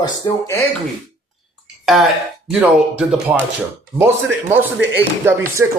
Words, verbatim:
are still angry at, you know, the departure. Most of the most of the A E W sick